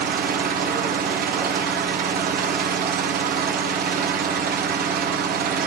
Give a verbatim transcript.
(no speech)